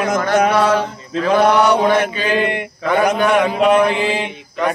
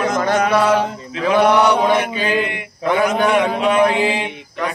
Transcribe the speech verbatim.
விமலா உனக்கு கலந்த அன்பாகி